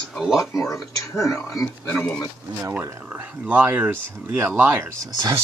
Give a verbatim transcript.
a lot more of a turn on than a woman. Yeah, whatever. Liars. Yeah, liars.